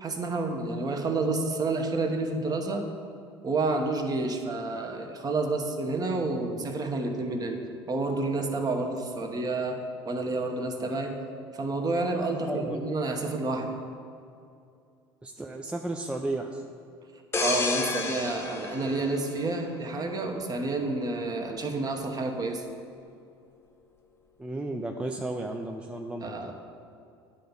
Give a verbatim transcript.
حاسس ان احنا يعني هو هيخلص بس السنه الاخيره دي في الدراسه، وهو ما عندوش جيش، فخلص بس من هنا ونسافر احنا الاتنين من هنا. هو برضه ليه ناس تبعه برضه في السعوديه، وانا ليا برضه ناس تبعي، فالموضوع يعني يبقى الطف من ايوه، ان انا اسافر لوحدي. بس سافر السعودية أحسن. اه والله السعوديه يعني انا ليا ناس فيها، دي حاجه، وثانيا آه، انا شايف انها اصلا حاجه كويسه. امم ده كويس أوي يا عم، ده ما شاء الله. آه،